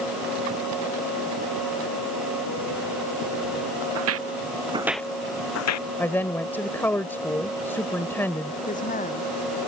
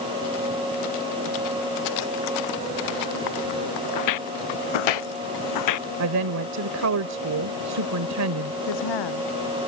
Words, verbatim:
I then went to the college store superintendent. Who's her?